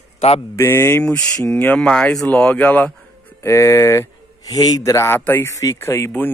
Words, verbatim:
Tá bem murchinha, mas logo ela é, reidrata e fica aí bonita.